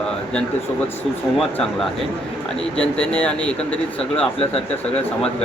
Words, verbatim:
जनतेसोबत सुसंवाद चांगला आहे आणि जनतेने आणि एकंदरीत सगळं आपल्यासारख्या सगळ्या समाज